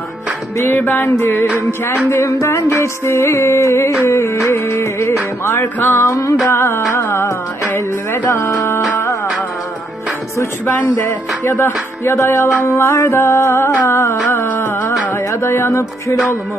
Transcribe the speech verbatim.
Bir bendim kendimden geçtim, arkamda elveda. Suç bende ya da ya da yalanlarda, ya da yanıp kül olmuş